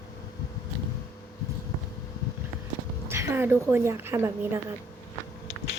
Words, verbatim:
ถ้าทุกคนอยากทำแบบนี้นะครับ